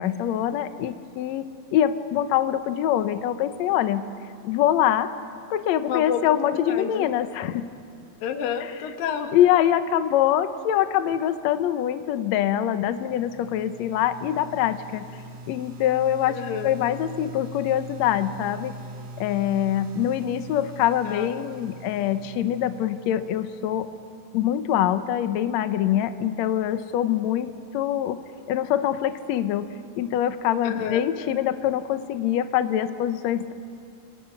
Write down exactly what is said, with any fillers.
Barcelona e que ia montar um grupo de ioga. Então eu pensei: "Olha, vou lá, porque aí eu vou Uma boa conhecer um monte de oportunidade. meninas". Aham, total. E aí acabou que eu acabei gostando muito dela, das meninas que eu conheci lá e da prática. Então eu acho que foi Aham. mais, assim, por curiosidade, sabe. Eh, no início eu ficava Tá. bem, eh, tímida, porque eu sou muito alta e bem magrinha, então eu sou muito eu não sou tão flexível. Então eu ficava bem Aham. tímida, porque eu não conseguia fazer as posições